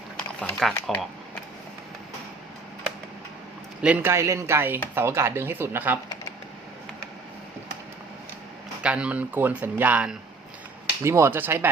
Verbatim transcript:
สังกัดออกเล่นใกล้เล่นไกลเสาอากาศดึงให้สุดนะครับกันมันกวนสัญญาณรีโมทจะใช้แบต